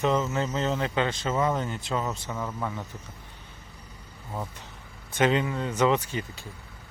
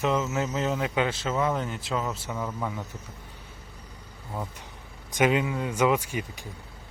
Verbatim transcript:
Ми його не перешивали, нічого, все нормально тут. От. Це він заводський такий.